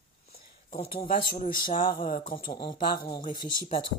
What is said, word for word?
Quand on va sur le char, quand on, on part, on réfléchit pas trop.